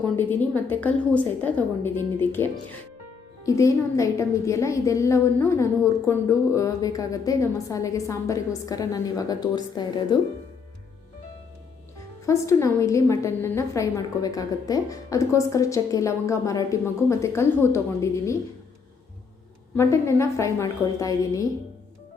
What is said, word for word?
ತೊಗೊಂಡಿದ್ದೀನಿ ಮತ್ತು ಕಲ್ಲು ಹೂ ಸಹಿತ ತೊಗೊಂಡಿದ್ದೀನಿ. ಇದಕ್ಕೆ ಇದೇನೊಂದು ಐಟಮ್ ಇದೆಯಲ್ಲ ಇದೆಲ್ಲವನ್ನು ನಾನು ಹುರ್ಕೊಂಡು ಬೇಕಾಗುತ್ತೆ. ಇದು ಮಸಾಲೆಗೆ ಸಾಂಬಾರಿಗೋಸ್ಕರ ನಾನು ಇವಾಗ ತೋರಿಸ್ತಾ ಇರೋದು. ಫಸ್ಟು ನಾವು ಇಲ್ಲಿ ಮಟನನ್ನು ಫ್ರೈ ಮಾಡ್ಕೋಬೇಕಾಗತ್ತೆ. ಅದಕ್ಕೋಸ್ಕರ ಚಕ್ಕೆ, ಲವಂಗ, ಮರಾಠಿ ಮೊಗ್ಗು ಮತ್ತು ಕಲ್ಲು ಹೂ ತೊಗೊಂಡಿದ್ದೀನಿ. ಮಟನನ್ನು ಫ್ರೈ ಮಾಡ್ಕೊಳ್ತಾ ಇದ್ದೀನಿ.